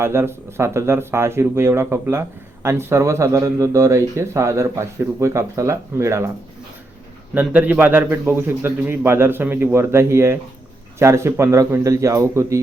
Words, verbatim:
हजार सात हजार सहाशे रुपये एवढा खपला आणि सर्वसाधारण जो दर आहे ते सहा हजार पाचशे रुपये कापसाला मिळाला. नंतरची बाजारपेठ बघू शकता तुम्ही. बाजार समिती वर्धा ही आहे. चारशे पंधरा क्विंटलची आवक होती.